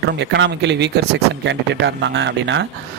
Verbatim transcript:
மற்றும் economically weaker section கேண்டிடேட்டாக இருந்தாங்க அப்படின்னா